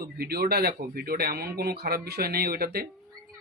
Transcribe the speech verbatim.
তো ভিডিওটা দেখো, ভিডিওটা এমন কোনো খারাপ বিষয় নেই ওইটাতে।